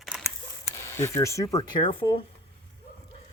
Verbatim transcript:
If you're super careful,